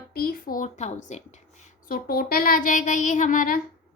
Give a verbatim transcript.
Forty four thousand. So total आ जाएगा ये हमारा